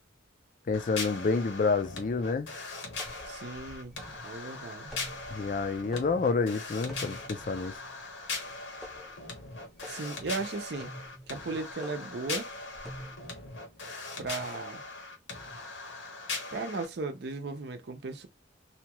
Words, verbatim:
pensando bem do Brasil, né? Sim, é verdade. E aí é da hora isso, né? Pra pensar nisso. Sim, eu acho assim, que a política ela é boa para para nosso desenvolvimento como pessoa,